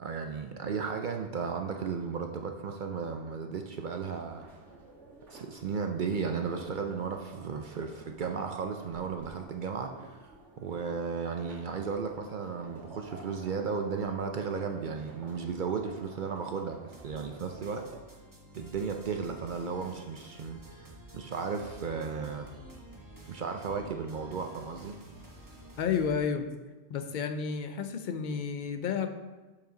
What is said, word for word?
آه، يعني اي حاجة، انت عندك المرتبات مثلا ما ما زادتش بقالها س- سنين قد ايه؟ يعني انا بشتغل من وانا في في في الجامعة خالص، من اول ما دخلت الجامعة. ويعني عايز اقول لك مثلا انا بخش فلوس زيادة والدنيا عمالة تغلى جنبي، يعني مش بيزودوا الفلوس اللي انا باخدها، بس يعني في نفس الوقت الدنيا بتغلى، فانا اللي هو مش مش مش عارف آه، مش عارف اواكب الموضوع، فاهم قصدي؟ ايوه ايوه، بس يعني حاسس ان ده